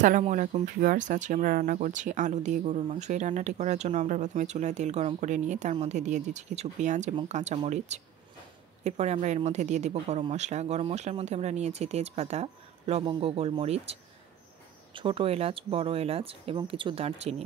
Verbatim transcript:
আসসালামু আলাইকুম ভিউয়ার্স, আজকে আমরা রান্না করছি আলু দিয়ে গরুর মাংস। এই রান্নাটি করার জন্য আমরা প্রথমে চুলায় তেল গরম করে নিয়ে তার মধ্যে দিয়ে দিচ্ছি কিছু পেঁয়াজ এবং কাঁচা মরিচ। এরপরে আমরা এর মধ্যে দিয়ে দেব গরম মশলা। গরম মশলার মধ্যে আমরা নিয়েছি তেজপাতা, লবঙ্গ, গোলমরিচ, ছোট এলাচ, বড় এলাচ এবং কিছু দারচিনি।